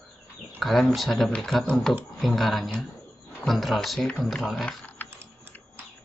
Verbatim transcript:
Kalian bisa double klik untuk lingkarannya, Ctrl C, Ctrl F.